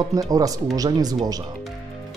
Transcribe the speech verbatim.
oraz ułożenie złoża.